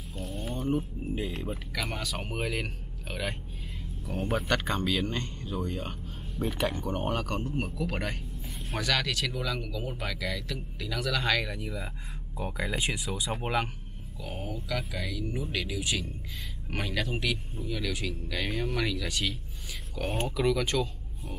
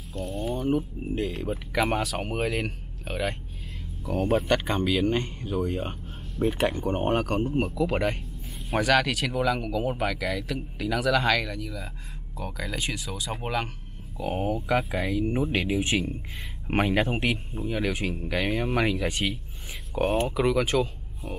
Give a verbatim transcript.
có nút để bật camera sáu mươi lên ở đây, có bật tắt cảm biến này, rồi bên cạnh của nó là có nút mở cốp ở đây. Ngoài ra thì trên vô lăng cũng có một vài cái tính năng rất là hay, là như là có cái lẫy chuyển số sau vô lăng, có các cái nút để điều chỉnh màn hình đa thông tin cũng như là điều chỉnh cái màn hình giải trí, có cruise control